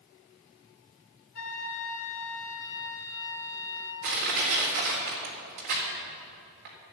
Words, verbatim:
(no speech)